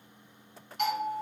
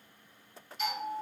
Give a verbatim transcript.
(no speech)